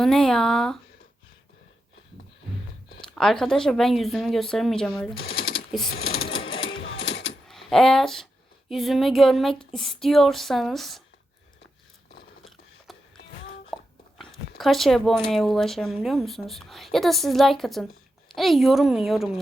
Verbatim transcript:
Bu ne ya? Arkadaşlar ben yüzümü göstermeyeceğim öyle. Eğer yüzümü görmek istiyorsanız kaç aboneye ulaşırım biliyor musunuz? Ya da siz like atın. E yorum mu yorum